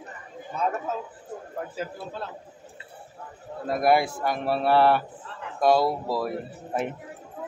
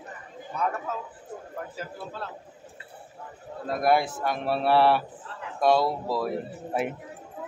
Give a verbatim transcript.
Maaga pa. five thirty pa lang. Ito na guys, ang mga cowboy ay